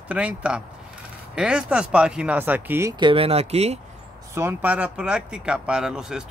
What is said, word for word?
treinta. Estas páginas aquí, que ven aquí, son para práctica, para los estudiantes.